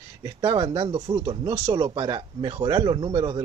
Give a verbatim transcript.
estaban dando frutos no solo para mejorar los números de